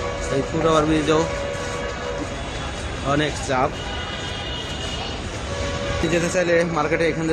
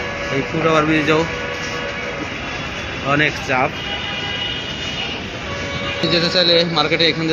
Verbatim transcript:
এই ফুট ওভারব্রিজেও অনেক চাপ যেতে চাইলে মার্কেটে এখান